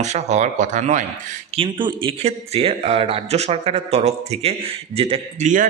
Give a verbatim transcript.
সমস্যা হওয়ার কথা নয়। কিন্তু এক্ষেত্রে রাজ্য সরকারের তরফ থেকে যেটা ক্লিয়ার